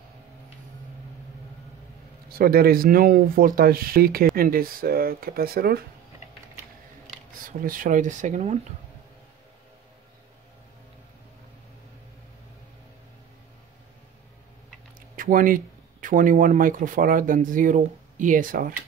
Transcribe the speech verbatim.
So there is no voltage leakage in this uh, capacitor. So let's try the second one. twenty, twenty-one microfarad and zero E S R.